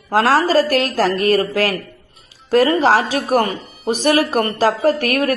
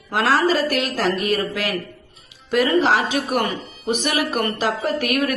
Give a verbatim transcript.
வனாந்திரத்தில் தங்கியிருப்பேன். பெருங்காற்றுக்கும் புசலுக்கும் தப்ப தீவிர